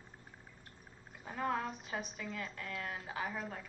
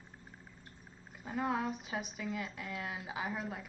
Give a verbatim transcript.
I know I was testing it and I heard like